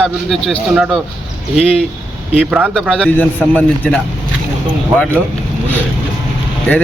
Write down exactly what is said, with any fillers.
అభివృద్ధి చేస్తున్నాడో ఈ ఈ ప్రాంత ప్రజలకు సంబంధించిన వార్డులు